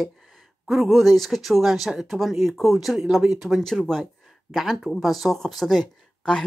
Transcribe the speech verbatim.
gurigooda iska joogaan toban iyo kow jir laba iyo toban jir waay gacanta un baa soo qabsadee